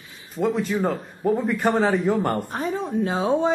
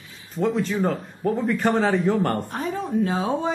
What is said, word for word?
What would you know? What would be coming out of your mouth? I don't know.